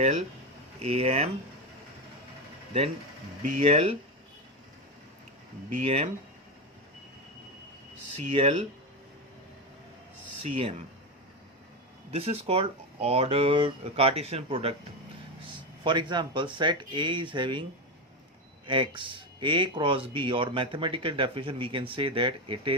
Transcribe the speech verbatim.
L, A M, then B L, B M, C L, C M. This is called ordered Cartesian product. For example, set A is having X, A cross B, or mathematical definition we can say that it is